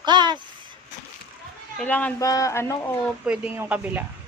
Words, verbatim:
Kas. Kailangan ba ano o pwedeng yung kabila?